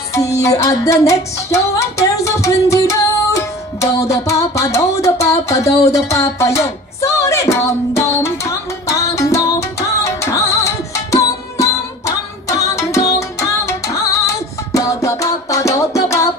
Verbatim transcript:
See you at the next show, and there's a friend you know. Do do papa, do do papa, do do papa, yo. Sorry, dum dum pam pam dum pam pam, dum dum pam pam dum pam pam. Do do papa, do do papa.